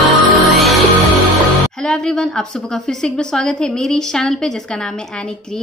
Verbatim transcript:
Hello everyone, आप सबका फिर से एक बार स्वागत है मेरी चैनल पे जिसका नाम है एनी क्रिएट।